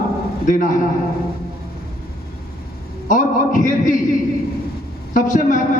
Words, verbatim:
देना है। और खेती सबसे महत्वपूर्ण